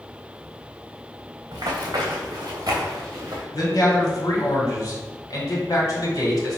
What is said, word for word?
Then gather three oranges and get back to the gate as